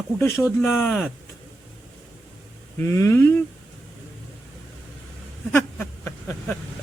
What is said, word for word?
कुठे शोधलात? हम्म